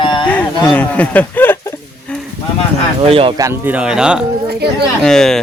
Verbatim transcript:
มามาโอ้ยหยอกกันพี่น้อยเนาะเออ